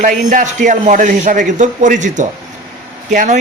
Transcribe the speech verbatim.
Industrial model হিসাবে কিন্তু পরিচিত। কেন